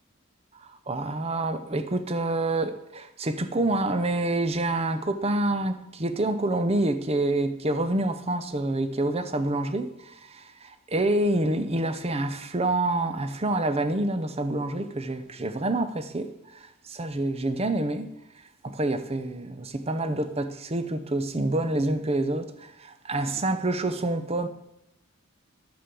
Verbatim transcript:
Ah, écoute, euh, c'est tout con, hein, mais j'ai un copain qui était en Colombie et qui est, qui est revenu en France euh, et qui a ouvert sa boulangerie. Et il, il a fait un flan, un flan à la vanille là, dans sa boulangerie que j'ai que j'ai vraiment apprécié. Ça, j'ai j'ai bien aimé. Après, il a fait aussi pas mal d'autres pâtisseries, toutes aussi bonnes les unes que les autres. Un simple chausson aux pommes